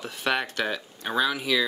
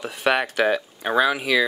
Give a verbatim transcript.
the fact that around here